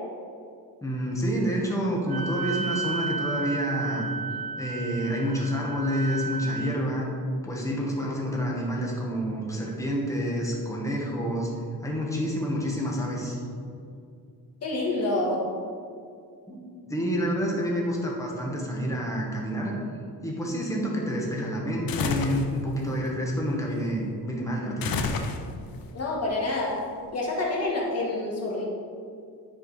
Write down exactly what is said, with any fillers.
Mm, sí, de hecho, como todavía es una zona que todavía eh, hay muchos árboles, mucha hierba, pues sí, nos podemos encontrar animales como serpientes, conejos, hay muchísimas, muchísimas aves. ¡Qué lindo! Sí, la verdad es que a mí me gusta bastante salir a caminar y pues sí, siento que te despeja la mente, un poquito de aire fresco, nunca viene, viene mal, ¿verdad? No, para nada. Y allá también en, en Surri.